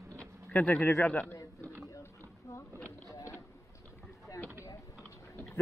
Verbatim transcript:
Kenton, can you grab that?